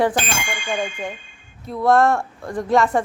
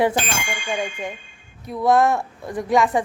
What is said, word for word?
वापर करायचा आहे किंवा ग्लासाचा